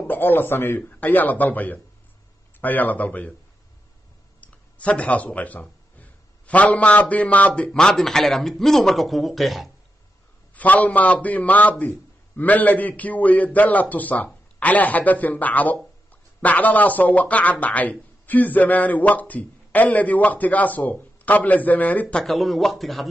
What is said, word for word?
dhaco la sameeyo ayaa la dalbaya ayaa la dalbaya saddexdaas u qaybsana falmaadi maadi maadi maxaa la yidhaha mid miduu marka kuugu qeexa falmaadi maadi ma ladii kii weeye dalla tusa calaa xadathin dhacdo dhacdadaasoo waqaca dhacay fi zamaani waqti alladii waqtigaasoo qabla zamaani takalumi waqtiga